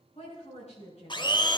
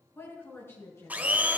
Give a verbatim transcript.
Quite a collection of gems.